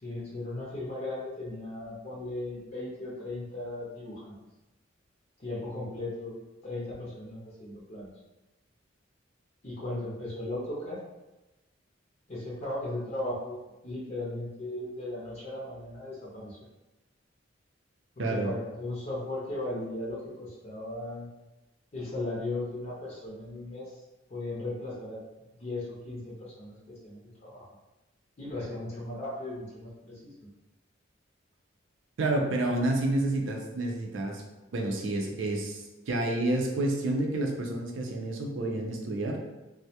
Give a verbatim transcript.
Si, si era una firma grande, tenía, ponle veinte o treinta dibujantes, tiempo completo, treinta personas haciendo planos. Y cuando empezó el AutoCAD, ese, tra- ese trabajo literalmente de la noche a la mañana desapareció. Porque Claro, aparte de un software que valía lo que costaba el salario de una persona en un mes, podían reemplazar a diez o quince personas que hacían ese trabajo. Y lo hacían mucho más rápido y mucho más preciso. claro, pero aún así necesitas, necesitas, bueno, sí, es, es, ya ahí es cuestión de que las personas que hacían eso podían estudiar